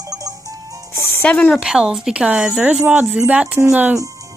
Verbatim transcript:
seven repels because there's wild Zubats in the